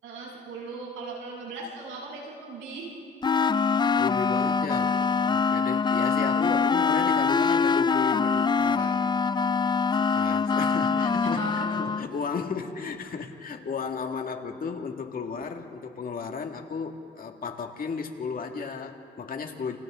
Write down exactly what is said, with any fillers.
Heeh, sepuluh kalau kalau lima belas tahu aku itu lebih. Lebih banget ya. Oke deh. Iya sih aku aku kemarin di tabungan ada dua puluh ribu. uang uang aman aku tuh untuk keluar untuk pengeluaran aku uh, patokin di sepuluh aja. Makanya sepuluh